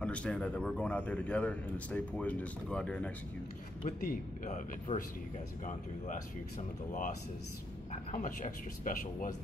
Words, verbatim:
understand that, that we're going out there together and to stay poised and just go out there and execute. With the uh, adversity you guys have gone through the last few weeks, some of the losses, how much extra special was